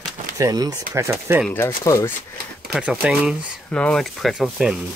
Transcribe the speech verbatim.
thins, pretzel thins, that was close. Pretzel things, no, it's pretzel thins.